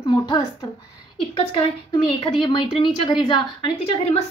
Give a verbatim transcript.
मोठं असतं. इतकंच काय, तुम्ही एखादी मैत्रिणीच्या घरी जा आणि तिच्या घरी मस्त